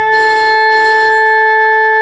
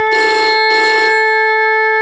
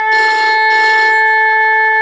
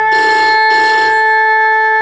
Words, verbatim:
(no speech)